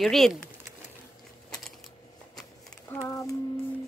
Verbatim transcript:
You read. Um.